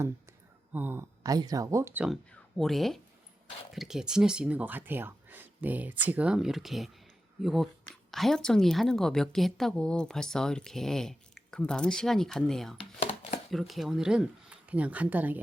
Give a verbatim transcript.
어, 아이들하고 좀 오래 그렇게 지낼 수 있는 것 같아요. 네, 지금 이렇게 이거 하엽 정리하는 거 몇 개 했다고 벌써 이렇게 금방 시간이 갔네요. 이렇게 오늘은 그냥 간단하게